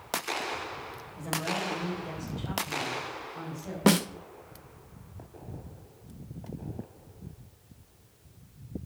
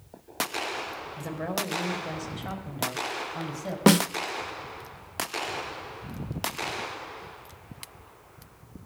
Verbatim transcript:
His umbrella leaned against the shopping wall on the sill.